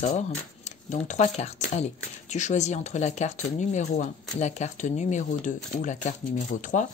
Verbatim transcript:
Donc trois cartes. Allez, tu choisis entre la carte numéro un, la carte numéro deux ou la carte numéro trois.